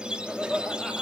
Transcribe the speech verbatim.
(no speech)